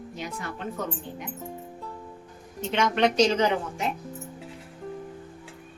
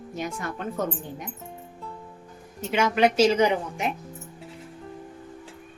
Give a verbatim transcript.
हे असं आपण करून घेणार. इकडे आपलं तेल गरम होत आहे.